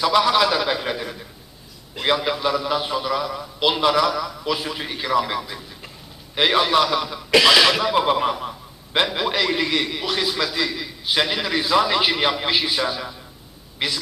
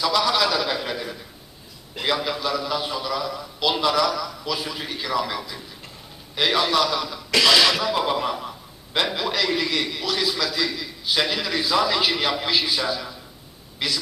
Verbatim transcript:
Sabaha kadar bekledim. Uyandıklarından sonra onlara o sütü ikram ettim. Ey Allah'ım, ana babama ben bu iyiliği, bu hizmeti senin rızan için yapmış isem,